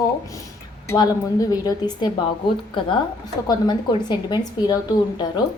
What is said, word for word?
వాళ్ళ ముందు వీడియో తీస్తే బాగోదు కదా. సో కొంతమంది కొన్ని సెంటిమెంట్స్ ఫీల్ అవుతూ ఉంటారు.